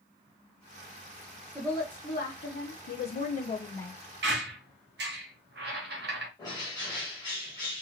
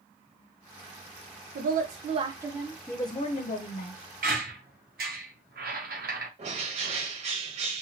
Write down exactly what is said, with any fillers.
The bullets flew after him. He was more nimble than they.